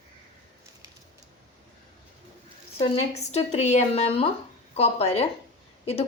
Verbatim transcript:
So next three M M copper. ಇದು